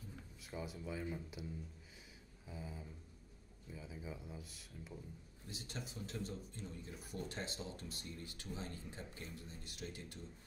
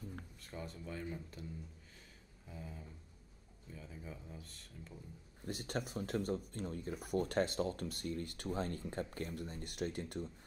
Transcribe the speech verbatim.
mm. Sky's environment, and um, yeah, I think that that's important. Is it tough in terms of, you know, you get a four test autumn series, two Heineken Cup games, and then you're straight into